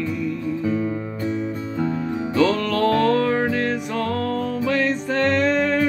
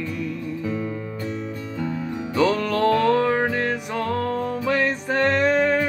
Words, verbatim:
The Lord is always there.